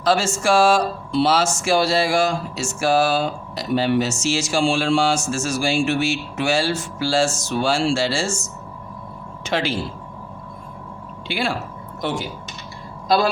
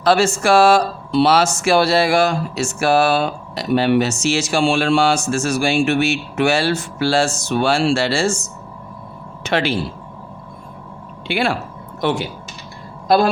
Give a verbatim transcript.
अब इसका मास क्या हो जाएगा, इसका मैम सी एच का molar mass, this is going to be twelve plus one that is thirteen, ठीक है ना। Okay okay.